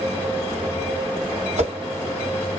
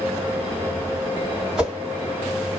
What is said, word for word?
(no speech)